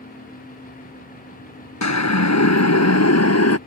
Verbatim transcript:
(no speech)